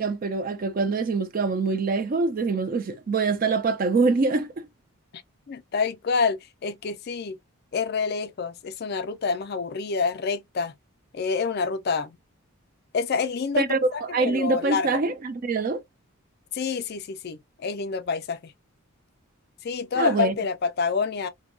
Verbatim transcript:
pero acá cuando decimos que vamos muy lejos, decimos, "Ush, voy hasta la Patagonia". Tal cual, es que sí, es re lejos, es una ruta además aburrida, es recta, eh, es una ruta, esa es lindo el Pero paisaje, hay lindo pero larga. paisaje alrededor. Sí, sí, sí, sí, es lindo el paisaje. Sí, toda Ah, la parte bueno. de la Patagonia.